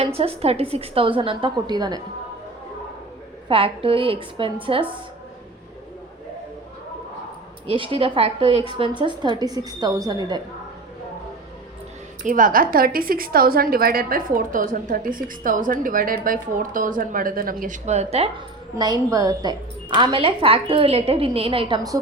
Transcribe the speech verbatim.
Expenses thirty six thousand ಅಂತ ಕೊಟ್ಟಿದ್ದಾನೆ. Factory expenses ಎಷ್ಟಿದೆ? Factory expenses thirty six thousand ಇದೆ. ಇವಾಗ thirty six thousand divided by four thousand thirty six thousand divided by four thousand ಮಾಡಿದ್ರೆ ನಮ್ಗೆ ಎಷ್ಟು ಬರುತ್ತೆ? ನೈನ್ ಬರುತ್ತೆ. ಆಮೇಲೆ ಫ್ಯಾಕ್ಟರಿ ರಿಲೇಟೆಡ್ ಇನ್ನೇನು ಐಟಮ್ಸು